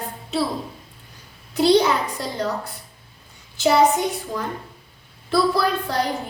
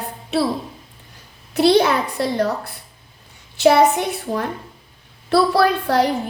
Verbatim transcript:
two, three axle locks, chassis one, two point five